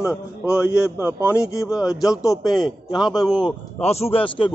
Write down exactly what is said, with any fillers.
ये पानी की जल तोपें, यहाँ पर वो आंसू गैस के